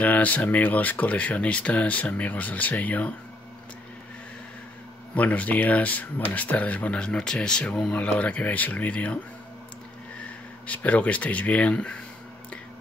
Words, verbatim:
Amigos coleccionistas, amigos del sello, buenos días, buenas tardes, buenas noches, según a la hora que veáis el vídeo. Espero que estéis bien.